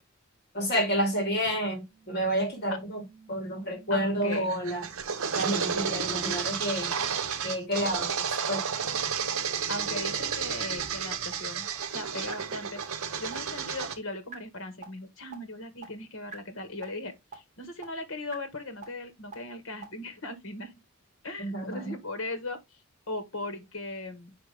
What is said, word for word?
O sea, que la serie me vaya a quitar como por los recuerdos Aunque, o la, la, imagi- la imaginario que, que he creado, pues. aunque dicen que, que la adaptación, o sea, pega bastante, yo no he sentido, y lo hablé con María Esperanza, que me dijo, chama, yo la vi, tienes que verla, ¿qué tal? Y yo le dije, no sé si no la he querido ver porque no quedé, no quedé en el casting al final, no sé si por eso o porque